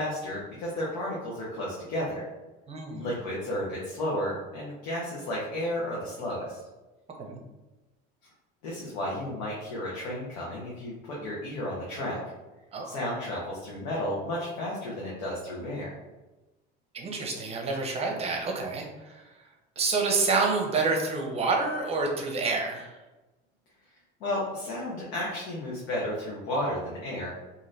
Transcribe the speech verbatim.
faster because their particles are close together. Mm, Liquids are a bit slower, and gases like air are the slowest. okay. This is why you might hear a train coming if you put your ear on the track. Oh, Sound travels through metal much faster than it does through air. interesting. I've never tried that. Okay. So does sound move better through water or through the air? Well, sound actually moves better through water than air.